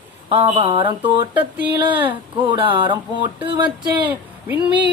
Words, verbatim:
ஆவாரம் தோட்டத்தில கூடாரம் போட்டு வச்சேன் விண்மீன்